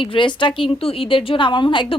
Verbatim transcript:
এই ড্রেসটা কিন্তু ঈদের জন্য আমার মনে হয় একদম